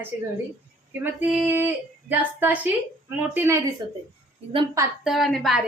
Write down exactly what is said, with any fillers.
अशी घडी की मग ती जास्त अशी मोठी नाही दिसत आहे, एकदम पातळ आणि बारीक